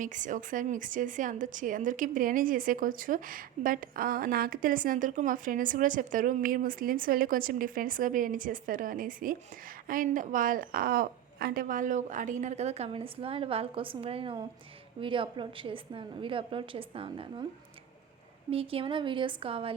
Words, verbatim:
Mix ఒకసారి mix చేసి అందరు చే అందరికీ బిర్యానీ చేసేయచ్చు. బట్ నాకు తెలిసినంతవరకు మా ఫ్రెండ్స్ కూడా చెప్తారు మీరు ముస్లిమ్స్ వాళ్ళే కొంచెం డిఫరెంట్స్గా బిర్యానీ చేస్తారు అనేసి. అండ్ వాళ్ళ అంటే వాళ్ళు అడిగినారు కదా కమెంట్స్లో, అండ్ వాళ్ళ కోసం కూడా నేను వీడియో అప్లోడ్ చేస్తున్నాను వీడియో అప్లోడ్ చేస్తూ ఉన్నాను. మీకు ఏమైనా వీడియోస్ కావాలి